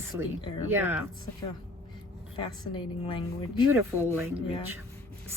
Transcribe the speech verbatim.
Arabic. Yeah. It's such a fascinating language. Beautiful language. Yeah.